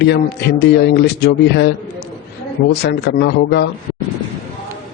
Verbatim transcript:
Medium Hindi या English जो भी है वो सेंड करना होगा।